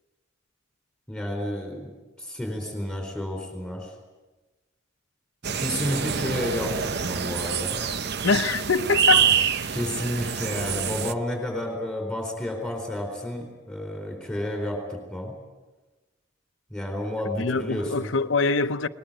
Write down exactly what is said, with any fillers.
Yani sevinsinler, şey olsunlar. Kesinlikle köye ev yaptırtmam bu arada. Kesinlikle yani. Babam ne kadar e, baskı yaparsa yapsın e, köye ev yaptırtmam. Yani o muhabbeti Ya, o, o, biliyorsun. kö- o ev yapılacak